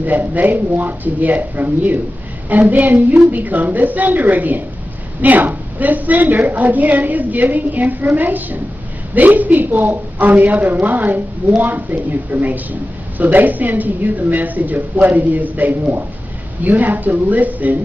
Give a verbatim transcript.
that they want to get from you. And then you become the sender again. Now, the sender, again, is giving information. These people on the other line want the information. So they send to you the message of what it is they want. You have to listen